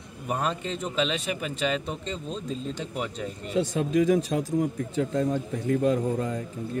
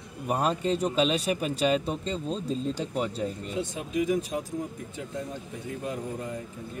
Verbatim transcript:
वहाँ के जो कलश है पंचायतों के वो दिल्ली तक पहुँच जाएंगे। सर, सब डिवीज़न छात्रों में पिक्चर टाइम आज पहली बार हो रहा है, क्योंकि